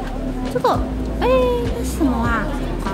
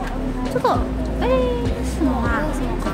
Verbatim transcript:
这个，哎，那是什么啊？